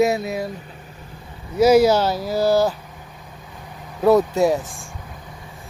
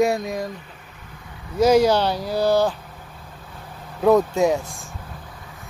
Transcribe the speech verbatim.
Training, yeah, yeah, yeah, road test.